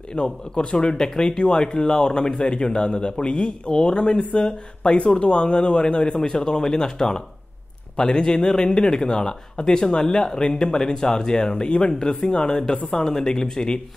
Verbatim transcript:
You know കുറച്ചുകൂടി decorative ആയിട്ടുള്ള ornaments ആയിരിക്കും ഉണ്ടാകുന്നത്. അപ്പോൾ ഈ ഓർണമെന്റ്സ് പൈസ കൊടുത്ത് വാങ്ങുക എന്ന് പറയുന്നവരെ സംബന്ധിച്ചിടത്തോളം വലിയ നഷ്ടമാണ്. പലരും ചെയ്യുന്നത് റെന്റിന് എടുക്കുന്നതാണ്. അത്യാവശ്യം നല്ല റെന്റും പലരും ചാർജ് ചെയ്യാറുണ്ട്. ഈവൻ ഡ്രസ്സിംഗ് ആണ് ഡ്രസ്സസ് ആണെന്നുണ്ടെങ്കിലും ശരി,